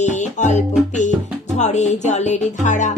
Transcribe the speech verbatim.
অল্প পেয়ে ঝড়ে জলের ধারা